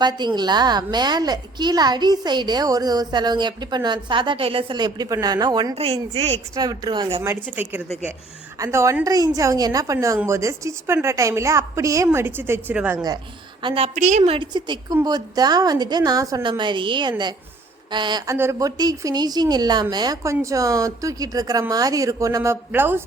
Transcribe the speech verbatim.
பார்த்தீங்களா? மேலே கீழே அடி சைடு ஒரு சிலவங்க எப்படி பண்ணுவாங்க, சாதா டெய்லர்ஸில் எப்படி பண்ணுவாங்கன்னா ஒன்றரை இன்ச்சு எக்ஸ்ட்ரா விட்டுருவாங்க மடித்து தைக்கிறதுக்கு. அந்த ஒன்றரை இன்ச்சு அவங்க என்ன பண்ணுவாங்க போது ஸ்டிச் பண்ணுற டைமில் அப்படியே மடித்து தைச்சிருவாங்க. அந்த அப்படியே மடித்து தைக்கும்போது தான் வந்துட்டு நான் சொன்ன மாதிரி அந்த அந்த ஒரு பொட்டிக் ஃபினிஷிங் இல்லாமல் கொஞ்சம் தூக்கிட்டு இருக்கிற மாதிரி இருக்கும். நம்ம ப்ளவுஸ்